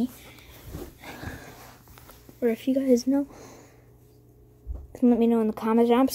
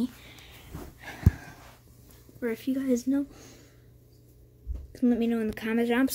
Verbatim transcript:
Or if you guys know, let me know in the comments. I'm